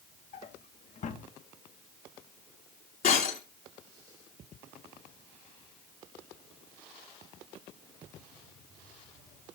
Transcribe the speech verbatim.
(no speech)